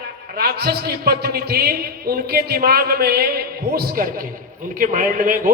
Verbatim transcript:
राक्षस की पत्नी थी, उनके दिमाग में घुस करके, उनके माइंड में घुस